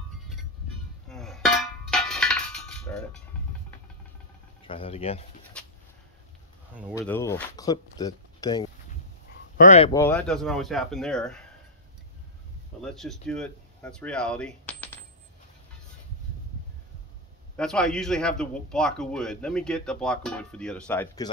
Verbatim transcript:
Start it. Try that again. I don't know where the little clip, the thing. All right, well, that doesn't always happen there. But let's just do it. That's reality. That's why I usually have the block of wood. Let me get the block of wood for the other side, because